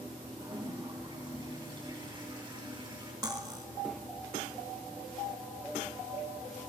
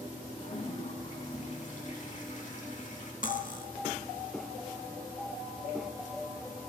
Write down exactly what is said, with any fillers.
(no speech)